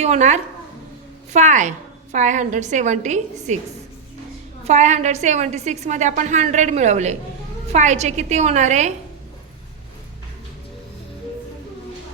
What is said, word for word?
होणार five five hundred seventy six. Five hundred seventy सिक्समध्ये आपण hundred मिळवले. फायचे किती होणार आहे